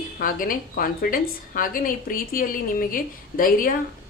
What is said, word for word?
ಹಾಗೆಯೇ ಕಾನ್ಫಿಡೆನ್ಸ್, ಹಾಗೆಯೇ ಈ ಪ್ರೀತಿಯಲ್ಲಿ ನಿಮಗೆ ಧೈರ್ಯ